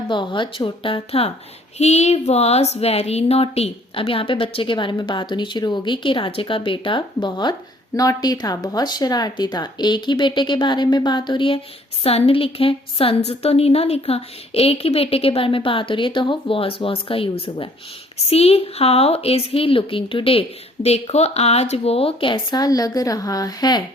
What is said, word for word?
बहुत छोटा था। He was very naughty। अब यहाँ पे बच्चे के बारे में बात होनी शुरू होगी कि राजे का बेटा बहुत नॉटी था, बहुत शरारती था। एक ही बेटे के बारे में बात हो रही है, सन लिखे, सन्स तो नहीं ना लिखा। एक ही बेटे के बारे में बात हो रही है तो वो वॉज वॉज का यूज हुआ है। See how is he looking today। देखो आज वो कैसा लग रहा है।